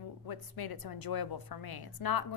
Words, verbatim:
what's made it so enjoyable for me. It's not